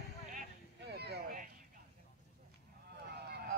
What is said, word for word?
Hey, Billy.